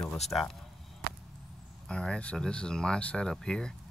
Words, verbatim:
It'll stop. Alright, so this is my setup here.